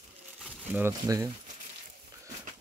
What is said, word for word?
দাঁড়াতে দেখে